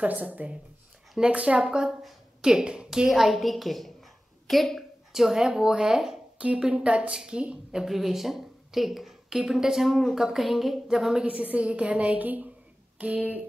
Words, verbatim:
कर सकते हैं। नेक्स्ट है आपका किट, के आई टी किट। किट जो है वो है कीप इन टच की एब्रीविएशन, ठीक। कीप इन टच हम कब कहेंगे, जब हमें किसी से ये कहना है कि कि